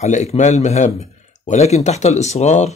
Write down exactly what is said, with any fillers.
على إكمال مهامه، ولكن تحت الإصرار